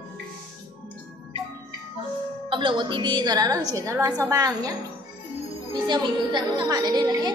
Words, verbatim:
Âm lượng của tivi giờ đã được chuyển ra loa sao ba rồi nhé. Video mình hướng dẫn các bạn đến đây là hết.